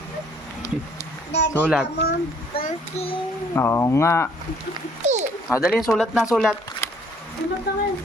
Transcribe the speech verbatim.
Sulat. Oo nga. Ah, dali, sulat na, sulat.